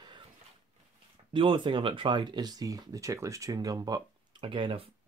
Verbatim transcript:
The only thing I've not tried is the, the Chiclets chewing gum, but again, I've